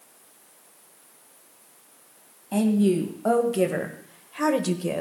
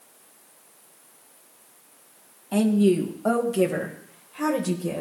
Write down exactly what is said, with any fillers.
And you, O giver, how did you give?